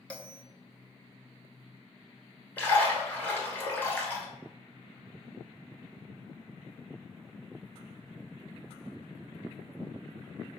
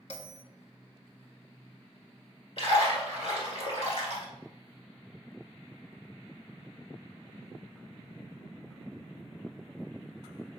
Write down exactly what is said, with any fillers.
(no speech)